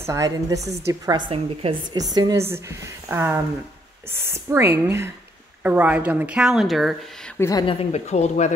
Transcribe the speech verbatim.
side, and this is depressing because as soon as um, spring arrived on the calendar, we've had nothing but cold weather.